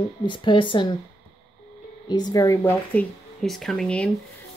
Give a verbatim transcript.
This person is very wealthy who's coming in.